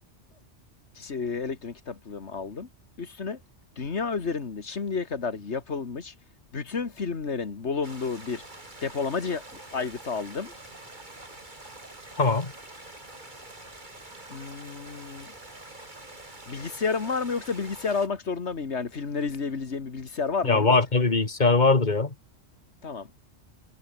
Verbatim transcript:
elektronik kitaplığımı aldım. Üstüne dünya üzerinde şimdiye kadar yapılmış bütün filmlerin bulunduğu bir depolamacı aygıtı aldım. Tamam. Hmm, bilgisayarım var mı yoksa bilgisayar almak zorunda mıyım? Yani filmleri izleyebileceğim bir bilgisayar var mı? Ya var tabii, bilgisayar vardır ya. Tamam.